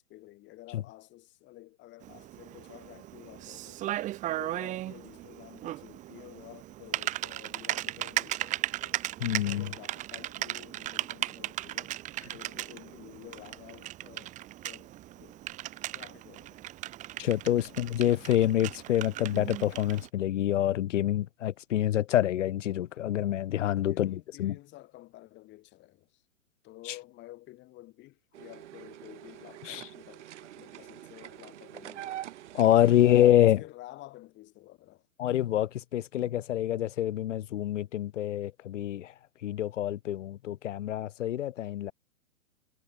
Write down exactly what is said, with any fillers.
कोई रहेगी। अगर आप आसूस लाइक अगर आसूस या कुछ और एक्टिव आप हो Slightly far तो away. आपको जो चीज़ बनानी Mm. होती है वो आप रिवाइंड करेंगे हम्म और बैक बैक टू लाइक मतलब एक to to three videos are are मतलब ग्राफिक होते हैं। अच्छा तो इसमें मुझे फ्रेम रेट्स पे मतलब बेटर परफॉर्मेंस मिलेगी और गेमिंग एक्सपीरियंस अच्छा रहेगा इन चीज़ों का अगर मैं ध्यान दूँ तो गेमिंग लेटेस्ट में एक्सपीरियंस कंपैरेटिवली अच्छा रहेगा। तो माय ओपिनियन वुड बी कि आपको एक लैपटॉप मतलब पसंद से एक लैपटॉप लेना चाहिए और और ये उसके रैम आप इंक्रीज करवा देना। और ये वर्क स्पेस के लिए कैसा रहेगा जैसे अभी मैं जूम मीटिंग पे कभी वीडियो कॉल पे हूँ तो कैमरा सही रहता है इन